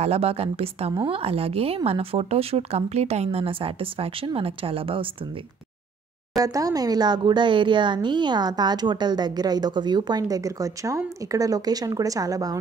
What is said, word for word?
చాలా బాగా కనిపిస్తాము. అలాగే మన ఫోటోషూట్ కంప్లీట్ అయిందన్న సాటిస్ఫాక్షన్ మనకు చాలా బాగా వస్తుంది. తర్వాత మేము ఇలా గూడా ఏరియా అని తాజ్ హోటల్ దగ్గర ఇది ఒక వ్యూ పాయింట్ దగ్గరికి వచ్చాం. ఇక్కడ లొకేషన్ కూడా చాలా బాగుంది.